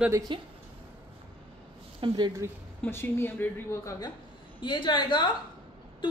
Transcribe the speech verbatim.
देखिए एम्ब्रॉयडरी, मशीनी embroidery work आ गया। ये जाएगा